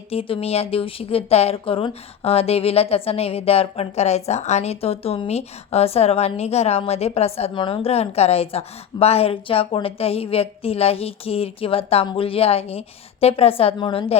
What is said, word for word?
ती तुम्ही या दिवशी तयार करून देवीला त्याचा नैवेद्य अर्पण करायचा आणि तो तुम्ही सर्वांनी घरामध्ये प्रसाद म्हणून ग्रहण करायचा। बाहेरच्या कोणत्याही व्यक्तीला ही खीर किंवा तांबूल जे आहे ते प्रसाद म्हणून द्या।